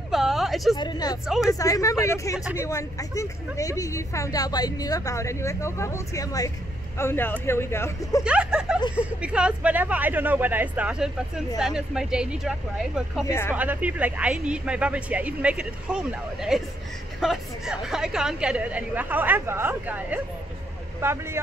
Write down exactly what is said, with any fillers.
It's just, I don't know. It's always. I remember you came to me one. I think maybe you found out, but I knew about it. And you're like, oh, bubble tea. I'm like, oh no, here we go. Because whenever, I don't know when I started, but since yeah. then it's my daily drug, right? With coffees yeah. for other people, like I need my bubble tea. I even make it at home nowadays because oh I can't get it anywhere. However, guys, bubbly